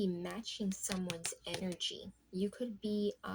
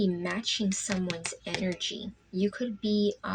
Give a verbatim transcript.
be matching someone's energy. You could be